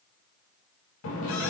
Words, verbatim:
(no speech)